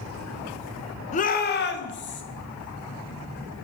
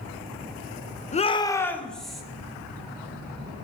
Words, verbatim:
Lance!